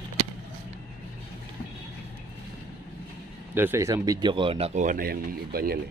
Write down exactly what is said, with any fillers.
Doon sa isang video ko, nakuha na yung iba niyan eh.